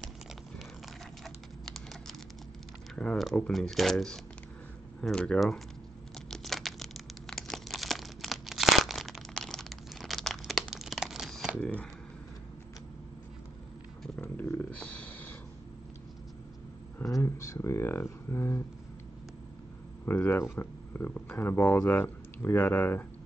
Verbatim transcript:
Try how to open these guys. There we go. Let's see. We're gonna do this. Alright, so we have that. What is that? What kind of ball is that? We got a